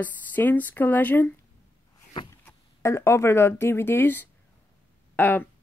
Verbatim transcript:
Scenes collection and Overlord D V Ds. Um,